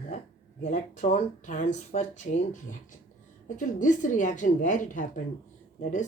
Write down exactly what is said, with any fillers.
the electron transfer chain reaction. Actually, this reaction, where it happened, that is